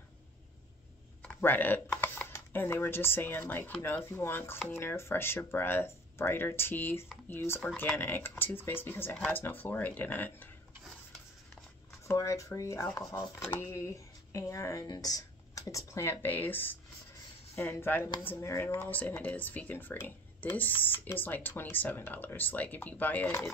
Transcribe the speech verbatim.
Reddit, and they were just saying, like, you know, if you want cleaner, fresher breath, brighter teeth, use organic toothpaste because it has no fluoride in it. Fluoride free, alcohol free, and it's plant-based and vitamins and minerals, and it is vegan free. This is like twenty-seven dollars. Like, if you buy it,